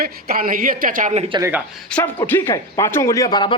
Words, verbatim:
कहा नहीं, ये अत्याचार नहीं चलेगा। सबको ठीक है, पांचों उंगलियां बराबर